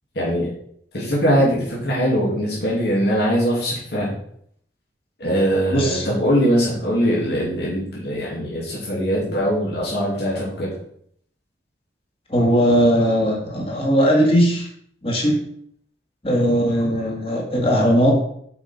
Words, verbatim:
يعني الفكرة عادي، الفكرة حلوة بالنسبة لي إن أنا عايز أفصل فعلا. أه طب بص، قول لي مثلا، قول لي ال ال ال يعني السفريات بقى والأسعار بتاعتها وكده. هو هو قال لي ماشي، آه الأهرامات